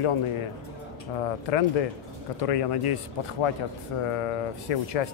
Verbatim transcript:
Определенные э, тренды, которые, я надеюсь, подхватят э, все участники.